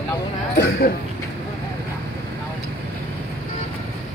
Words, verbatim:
เรานะ